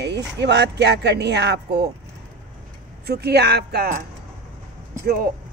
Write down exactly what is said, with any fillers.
इसके बाद क्या करनी है आपको, चूंकि आपका जो